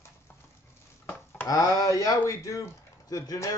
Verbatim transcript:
Uh, yeah, we do the generic